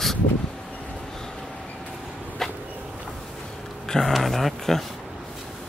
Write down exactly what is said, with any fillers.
Caraca.